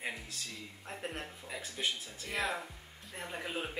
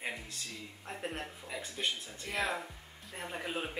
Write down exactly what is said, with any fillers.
N E C. I've been there before. Exhibition centre. Yeah. yeah. They have like a lot of big